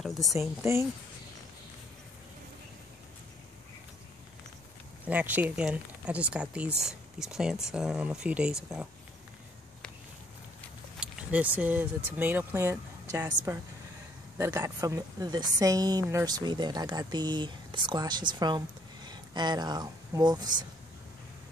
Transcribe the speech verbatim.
of the same thing. And actually, again, I just got these these plants um, a few days ago. This is a tomato plant, Jasper, that I got from the same nursery that I got the, the squashes from at uh, Wolf's